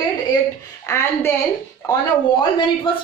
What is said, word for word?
it and then on a wall when it was